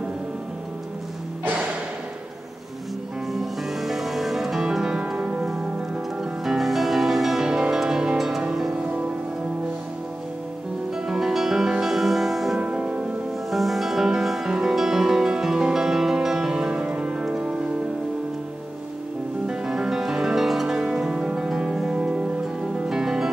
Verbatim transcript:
(no speech)